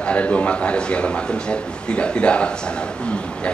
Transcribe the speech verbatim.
Ada dua matahari segala macam, saya tidak tidak arah ke sana. Hmm. Ya,